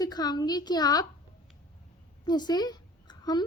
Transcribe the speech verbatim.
सिखाऊंगी कि आप इसे हम